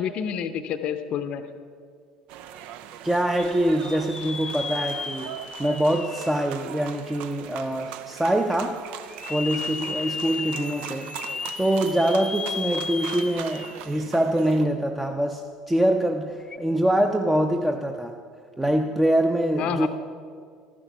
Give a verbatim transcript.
Activity में नहीं दिखे थे स्कूल में। क्या है कि जैसे तुमको पता है कि मैं बहुत शाय यानी कि शाय था कॉलेज के स्कूल के दिनों से, तो ज़्यादा कुछ मैं एक्टिविटी में हिस्सा तो नहीं लेता था, बस चेयर कर एंजॉय तो बहुत ही करता था। लाइक प्रेयर में हाँ जो हाँ